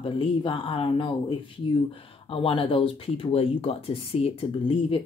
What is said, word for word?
believer. I don't know if you are one of those people where you got to see it to believe it.